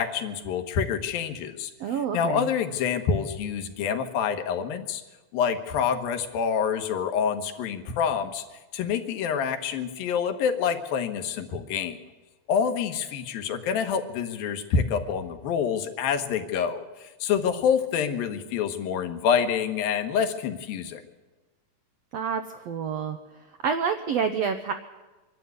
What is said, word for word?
Actions will trigger changes. Oh, Now, okay. other examples use gamified elements like progress bars or on screen prompts to make the interaction feel a bit like playing a simple game. All these features are going to help visitors pick up on the rules as they go. So the whole thing really feels more inviting and less confusing. That's cool. I like the idea of